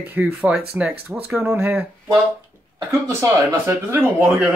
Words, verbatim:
Who fights next? What's going on here? Well, I couldn't decide and I said, does anyone want to go